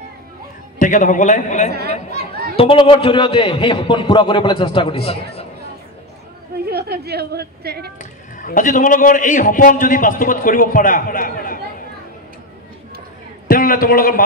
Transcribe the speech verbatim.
তেখেতসকলে তোমালোকৰ জৰিয়তে সেই সপোন পূৰা কৰিবলৈ চেষ্টা কৰিছে আজি তোমালোকৰ এই সপোন যদি বাস্তৱত কৰিব পাৰা তেনেহ'লে তোমালোকৰ